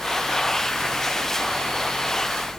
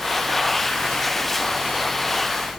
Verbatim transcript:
(no speech)